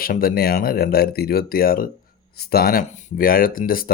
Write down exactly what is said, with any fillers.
വർഷം തന്നെയാണ് രണ്ടായിരത്തി ഇരുപത്തി ആറ് സ്ഥാനം വ്യാഴത്തിൻ്റെ